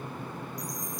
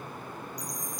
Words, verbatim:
(no speech)